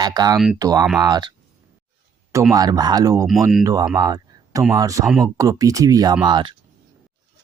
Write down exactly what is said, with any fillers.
একান্ত আমার। তোমার ভালো মন্দ আমার, তোমার সমগ্র পৃথিবী আমার।